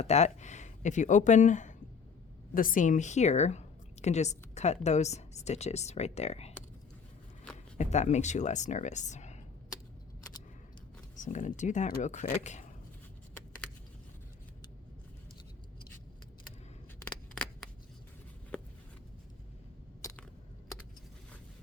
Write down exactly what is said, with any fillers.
that. If you open the seam here, you can just cut those stitches right there, if that makes you less nervous. So I'm going to do that real quick.